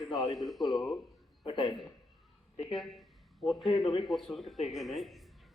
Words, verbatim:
ਨਾਲ ਹੀ ਬਿਲਕੁਲ ਉਹ ਅਟੈਚ ਹੈ। ਠੀਕ ਹੈ, ਉੱਥੇ ਨਵੇਂ ਕੋਰਸ ਸ਼ੁਰੂ ਕੀਤੇ ਗਏ ਨੇ